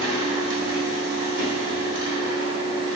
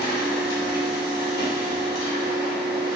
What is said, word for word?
(no speech)